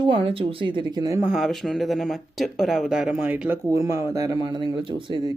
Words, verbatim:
ആണ് ചൂസ് ചെയ്തിരിക്കുന്നത്. മഹാവിഷ്ണുവിൻ്റെ തന്നെ മറ്റ് ഒരു അവതാരമായിട്ടുള്ള കൂർമ്മ അവതാരമാണ് നിങ്ങൾ ചൂസ് ചെയ്തിരിക്കുന്നത്.